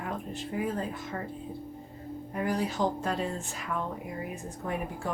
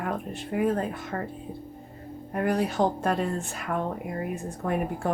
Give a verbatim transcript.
childish, very lighthearted. I really hope that is how Aries is going to be going.